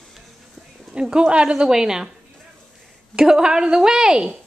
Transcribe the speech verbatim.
Go out of the way now. Go out of the way!